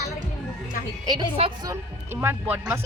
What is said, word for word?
এইটো চাওকচোন ইমান বদমাছ